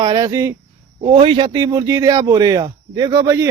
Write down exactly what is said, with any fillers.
आ रहा सी ਉਹੀ ਛੱਤੀ ਬੁਰਜੀ ਦੇ ਆ ਬੋਰੇ ਆ ਦੇਖੋ ਬਾਈ ਜੀ।